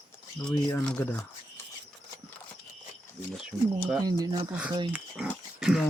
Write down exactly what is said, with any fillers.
Luwi ano gada. Hindi na po tayo.